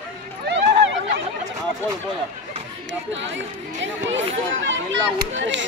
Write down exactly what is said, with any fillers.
போதும் போதும் எல்லாம்